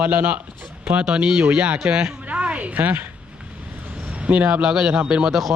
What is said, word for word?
แล้วเนาะเพราะตอนนี้อยู่ยากใช่ไหมไม่ได้ฮะนี่นะครับเราก็จะทำเป็นมอเตอร์คอร์ส